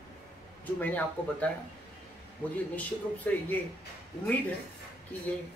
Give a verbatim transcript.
जो मैंने आपको बताया, मुझे निश्चित रूप से ये उम्मीद है कि ये